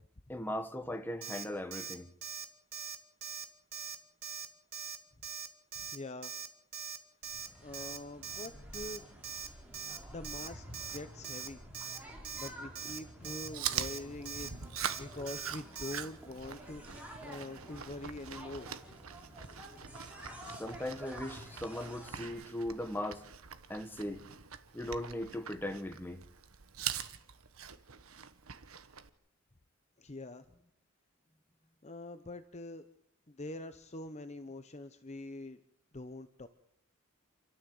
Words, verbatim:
A mask of I can handle everything. Yeah, uh, but uh, the mask gets heavy, but we keep uh, wearing it because we don't want to uh, to worry anymore. Sometimes I wish someone would see through the mask and say, "You don't need to pretend with me." Yeah, uh, but uh, there are so many emotions we don't talk.